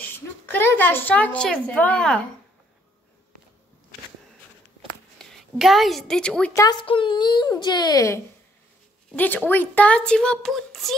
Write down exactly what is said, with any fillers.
Nu cred așa ceva. Guys, deci uitați cum ninge. Deci uitați-vă puțin.